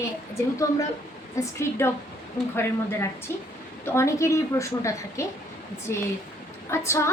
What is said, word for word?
যেহেতু আমরা street dog ঘরের মধ্যে রাখছি, তো অনেকেরই প্রশ্নটা থাকে যে আচ্ছা